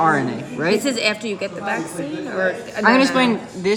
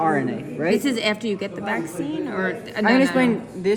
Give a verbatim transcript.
R N A, right? This is after you get the vaccine, or I'm going to explain this.